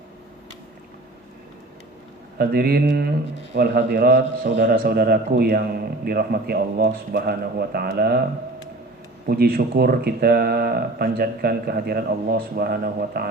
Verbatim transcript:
Hadirin wal hadirat, saudara-saudaraku yang dirahmati Allah Subhanahu wa taala. Puji syukur kita panjatkan kehadiran Allah Subhanahu wa taala